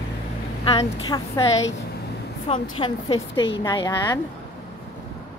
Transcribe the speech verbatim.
and cafe from ten fifteen a m